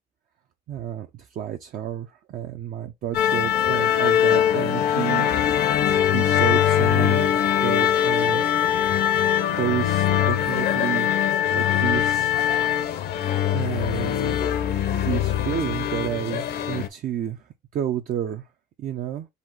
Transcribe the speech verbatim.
uh, the flights are and my budget and all that, and to save some money. But uh, there is definitely like this uh, this feeling that I need to go there, you know.